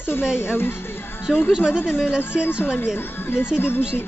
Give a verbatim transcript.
Sommeil, ah oui. J'ai recouché ma tête et me met la sienne sur la mienne. Il essaye de bouger.